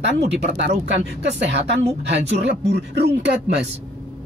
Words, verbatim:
kesehatanmu dipertaruhkan, kesehatanmu hancur lebur, rungkat, Mas.